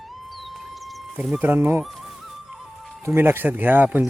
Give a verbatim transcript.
तर मित्रांनो तुम्ही लक्षात घ्या, आपण